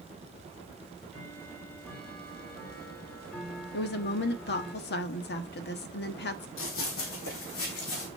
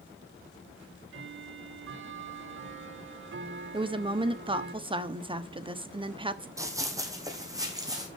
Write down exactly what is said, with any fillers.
There was a moment of thoughtful silence after this, and then Pat's